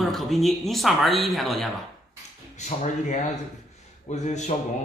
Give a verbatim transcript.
科比，你你上班你一天多少钱吧？上班一天，我这小工。